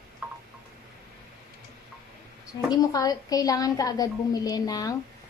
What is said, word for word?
So, hindi mo ka, kailangan kaagad bumili ng